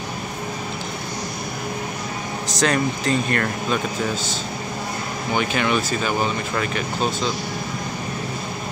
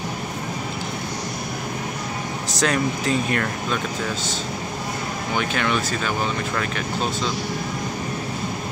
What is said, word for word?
Same thing here. Look at this. Well, you can't really see that well. Let me try to get close up.